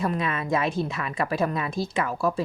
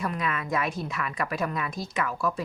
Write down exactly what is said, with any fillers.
ทำงานย้ายถิ่นฐานกลับไปทำงานที่เก่าก็เป็น